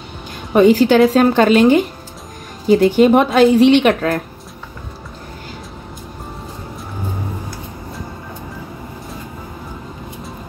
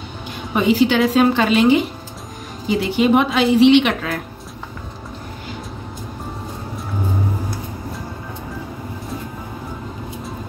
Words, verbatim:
और इसी तरह से हम कर लेंगे। ये देखिए बहुत इजीली कट रहा है।